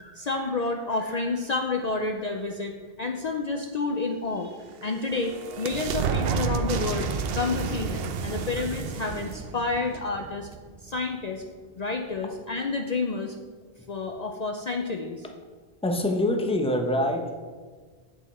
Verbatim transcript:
Some brought offerings, some recorded their visit, and some just stood in awe. And today, millions of people around the world come to see them. And the pyramids have inspired artists, scientists, writers, and the dreamers for, for centuries. Absolutely, you're right.